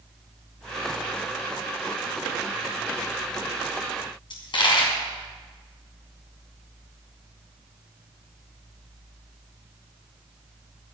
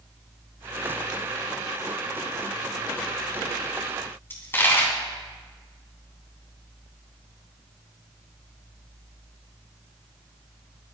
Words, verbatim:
(no speech)